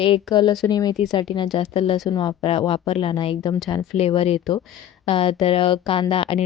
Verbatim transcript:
एक लसूण मेथीसाठी ना जास्त लसूण वापरा वापरला ना एकदम छान फ्लेवर येतो. तर कांदा आणि